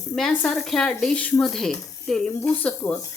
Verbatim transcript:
म्यासारख्या डिशमध्ये ते लिंबू सत्व